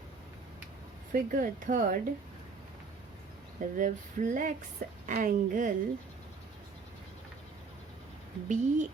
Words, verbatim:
Figure third, reflex angle B